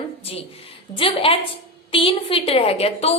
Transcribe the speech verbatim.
जी। जब h तीन feet रह गया तो